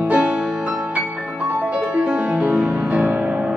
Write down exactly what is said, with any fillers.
(no speech)